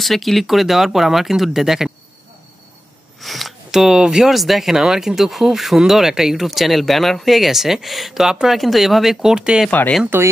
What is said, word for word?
Click করে দেওয়ার পর আমার কিন্তু দেখেন তো ভিউয়ার্স দেখেন আমার কিন্তু খুব সুন্দর একটা ইউটিউব চ্যানেল ব্যানার হয়ে গেছে। তো আপনারা কিন্তু এভাবে করতে পারেন। তো